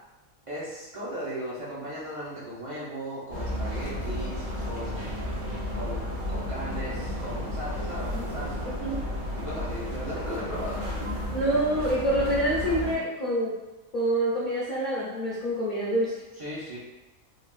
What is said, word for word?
es, ¿cómo te digo? Se acompaña normalmente con huevo, con espaguetis, con, con, con carnes, con salsa, con salsa. ¿Cómo te digo? ¿Verdad que lo he probado? No, y por lo general siempre con, con comida salada, no es con comida dulce. Sí, sí.